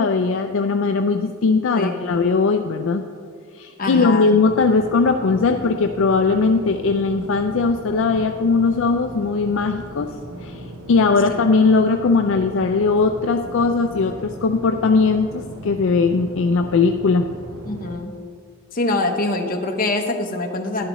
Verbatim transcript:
la veía de una manera muy distinta a la que Sí. la veo hoy, ¿verdad? Y lo Ajá. mismo tal vez con Rapunzel, porque probablemente en la infancia usted la veía con unos ojos muy mágicos y ahora Sí. también logra como analizarle otras cosas y otros comportamientos que se ven en la película. Ujú. Sí, no, de fijo, y yo creo que esta que usted me cuenta, o sea,